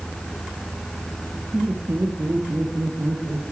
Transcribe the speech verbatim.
(no speech)